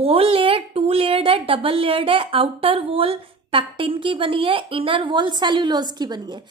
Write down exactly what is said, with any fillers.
Whole layer two layered है, double layered है। Outer wall pectin की बनी है, इनर वॉल सेल्यूलोज की बनी है।